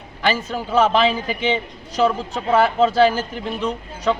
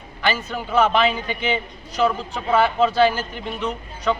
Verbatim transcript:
আইন শৃঙ্খলা বাহিনী থেকে সর্বোচ্চ পর্যায়ের নেতৃবৃন্দ